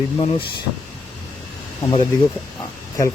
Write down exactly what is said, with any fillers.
মানুষ আমাদের দিকেও খেয়াল